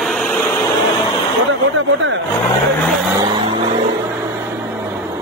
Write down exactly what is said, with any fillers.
போட்ட போட்ட போட்ட